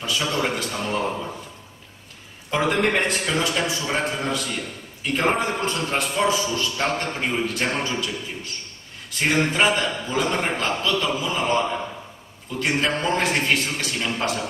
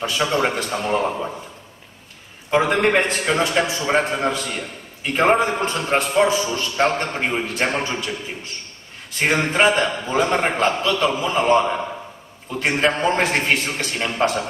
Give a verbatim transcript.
Per això que haurem d'estar molt a la guanya. Però també veig que no estem sobrats d'energia i que a l'hora de concentrar esforços cal que prioritzem els objectius. Si d'entrada volem arreglar tot el món alhora, ho tindrem molt més difícil que si anem pas a pas.